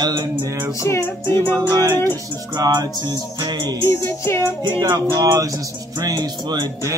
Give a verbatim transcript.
Champ, leave a like and subscribe to his page. He's a champ. He got vlogs and some streams for a day.